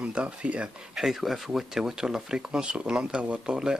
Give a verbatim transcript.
لامدا في اف، حيث اف هو التوتر الفريكونس ولامدا هو طول